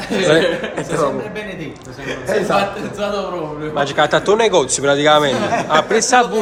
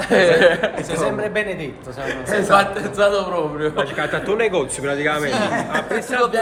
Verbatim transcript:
Sei sempre benedetto. Esatto, è stato proprio. Ma hai catato un negozio praticamente. Ha preso